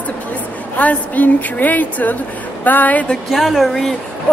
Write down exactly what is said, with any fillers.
masterpiece has been created by the gallery